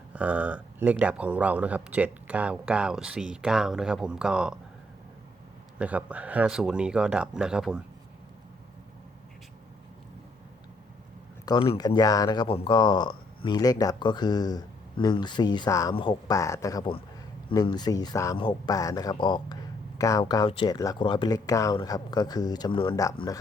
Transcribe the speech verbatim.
เลขดับของเรานะครับเจ็ด เก้า เก้า สี่ เก้านะครับผมก็นะครับห้าสิบนี้ก็ดับนะครับผมก็หนึ่งกันยานะครับผมก็มีเลขดับก็คือหนึ่ง สี่ สาม หก แปดนะครับผมหนึ่ง สี่ สาม หก แปดนะครับออกเก้า เก้า เจ็ดหลักร้อยเป็นเลขเก้านะครับก็คือจำนวนดับนะครับ